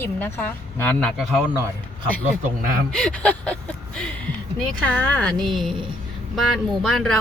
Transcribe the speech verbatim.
อิ่มนะคะงานหนักกับเขาหน่อยขับรถส่งน้ำ นี่ค่ะนี่บ้านหมู่บ้านเรา